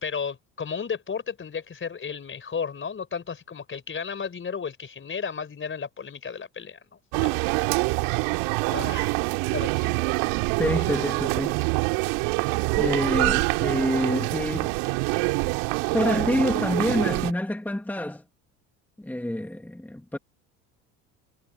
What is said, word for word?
pero como un deporte tendría que ser el mejor, ¿no? No tanto así como que el que gana más dinero o el que genera más dinero en la polémica de la pelea, ¿no? Sí, sí, sí, sí. Eh, eh, sí. Por estilos también, al final de cuentas, eh, pues,